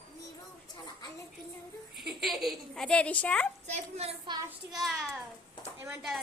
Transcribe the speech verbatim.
అదే రిషా. సో ఇప్పుడు మనం ఫాస్ట్ గా ఏమంటారు